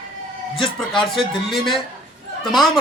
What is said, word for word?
जिस प्रकार से दिल्ली में तमाम